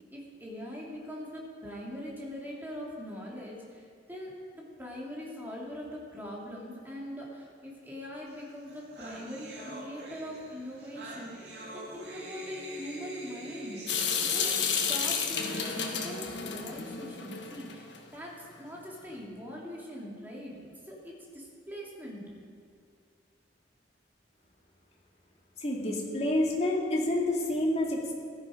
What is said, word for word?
If A I becomes the primary generator of knowledge, then the primary solver of the problems, and uh, if A I becomes the primary creator of innovation, then think about the human mind. It will stop being a weapon of realization. See, that's not just a evolution, right? It's it's displacement. See, displacement isn't the same as